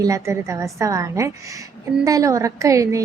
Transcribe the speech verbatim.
ഇല്ലാത്തൊരു ദിവസമാണ്. എന്തായാലും ഉറക്കം എഴുന്നേ